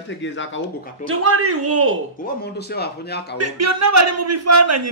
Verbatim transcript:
tegeza akawogo kato tewaliwo kuba muntu se bafunya akawogo byonna bali mu bifaananyi